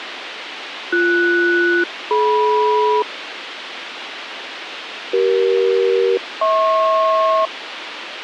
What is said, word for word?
(no speech)